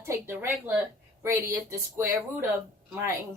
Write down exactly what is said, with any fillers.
take the regular radius, the square root of my